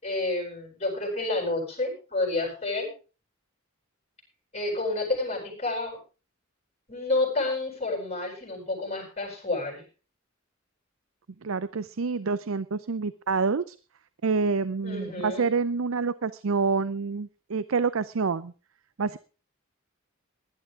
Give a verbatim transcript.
Eh, yo creo que en la noche podría ser eh, con una temática no tan formal, sino un poco más casual. Claro que sí, doscientos invitados. Eh, va a ser Ujú. en una locación, eh, ¿qué locación? Va a ser